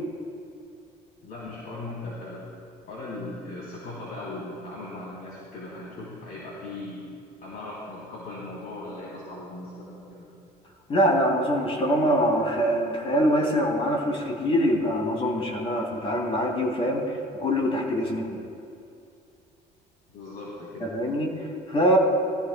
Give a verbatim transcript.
لا مش حوار آه، حوار ال- الثقافة بقى والتعامل مع الناس وكده، هنشوف هيبقى في هنعرف نتقبل الموضوع ولا هيبقى صعب بالنسبة لنا وكده. لا لا، ما اظنش طالما خ- خيال واسع ومعانا فلوس كتير، يبقى ما اظنش هنعرف نتعامل عادي وفاهم، كله تحت جسمنا. بالظبط كده. فاهمني؟ ف